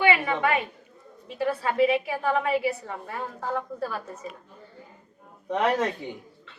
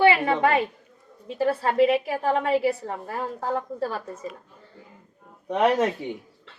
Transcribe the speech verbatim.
কইেন না ভাই ভিতরে চাবি রেখে তালা মারি গেছিলাম এখন তালা খুলতে পারতেছি না তাই নাকি